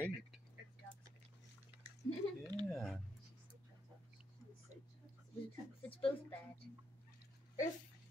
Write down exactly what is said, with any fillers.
Great. Yeah. It's both bad. If